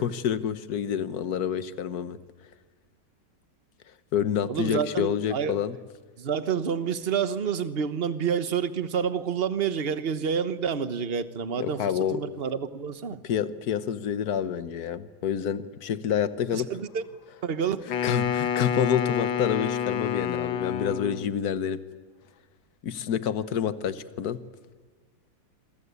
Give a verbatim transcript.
Koştura koştura giderim vallahi, arabayı çıkarmam ben. Önüne Oğlum atlayacak şey zaten olacak ay- falan. zaten zombi istilasındasın. Bir- Bundan bir ay sonra kimse araba kullanmayacak. Herkes yayan devam edecek hayatına. Madem Yok abi, fırsatın o varken araba kullansana. piya- piyasa düzelir abi bence ya. O yüzden bir şekilde hayatta kalıp Sen de bakalım. kapalı otomatta arabayı çıkarmam yani abi. Ben biraz böyle cibilerdenim. Üstünde kapatırım hatta çıkmadan.